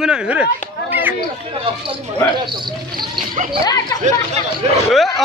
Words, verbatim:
그냥 그래.